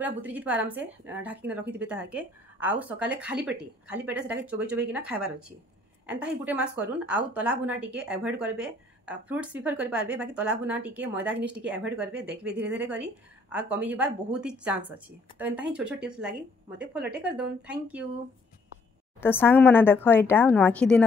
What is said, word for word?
पूरा बुतरी जित आराम से ढाकिना रखिथे ताके आउ सकाले खाली पेटी खाली पेटे से चोबई चोबईकिना खाइबार अच्छी एंता ही गुटे मास करूँ आउ तला भुना टिके एवॉइड करबे फ्रुट्स प्रिफर कर पारबे बाकी तला भुना टिके मैदा जिनिस टिके एवॉइड करबे देखबे धीरे धीरे करी आ कमी जिबार बहुत ही चांस अच्छी। तो एंता ही छोट छोट टिप्स लगी मते फॉलो टे कर दउन। Thank you. तो सांग मना देखो एटा नुआखी दिन